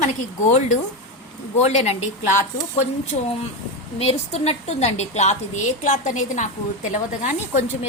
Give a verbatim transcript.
మనకి gold గోల్డేనండి cloth, కొంచెం మెరుస్తున్నట్టుందండి cloth. ఇది ఏ క్లాత్ అనేది నాకు తెలియదు కానీ కొంచెం